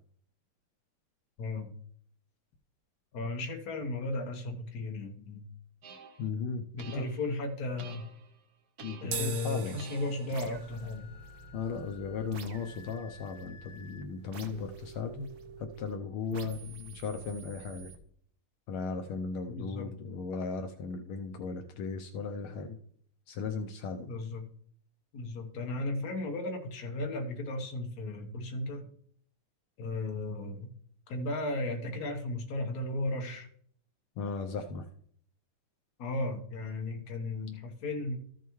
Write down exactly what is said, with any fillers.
اه. اه انا شايف فعلا الموضوع ده اسهل بكتير يعني. مهم. لا، بالتليفون حتى. التليفون آه، صعبة. بحس الموضوع صداع اكتر يعني. اه لا، غير ان هو صداع صعب، انت انت مجبر تساعده حتى لو هو مش عارف يعمل اي حاجة، ولا يعرف يعمل بالظبط. داونلود ولا يعرف يعمل بنج ولا تريس ولا اي حاجة، بس لازم تساعده. بالظبط. بالظبط انا انا فاهم الموضوع ده. انا كنت شغال قبل كده اصلا في كول سنتر. آه، كان بقى يعني انت اكيد عارف المصطلح ده اللي هو رش. اه زحمة. اه يعني كان حرفيا